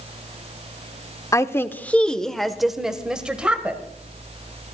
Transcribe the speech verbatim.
I think he has dismissed Mister Tappet.